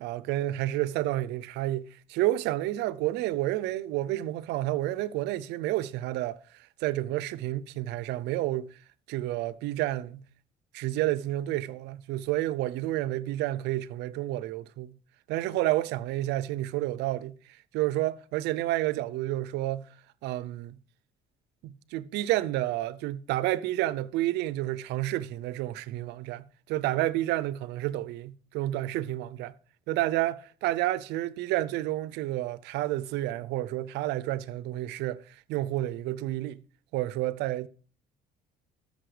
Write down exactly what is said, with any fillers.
啊，跟还是赛道有一定差异。其实我想了一下，国内我认为我为什么会看好它？我认为国内其实没有其他的，在整个视频平台上没有这个 B 站直接的竞争对手了，就所以我一度认为 B 站可以成为中国的 YouTube。但是后来我想了一下，其实你说的有道理，就是说，而且另外一个角度就是说，嗯。就 B 站的，就是打败 B 站的不一定就是长视频的这种视频网站，就打败 B 站的可能是抖音这种短视频网站。就大家，大家其实 B 站最终这个它的资源或者说它来赚钱的东西是用户的一个注意力，或者说在